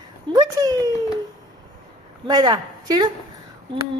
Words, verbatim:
బుచ్చి మేదా చూడు